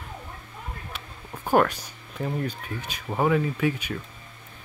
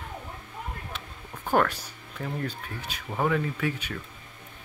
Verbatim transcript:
Of course. I'm gonna use Pikachu. Why would I need Pikachu?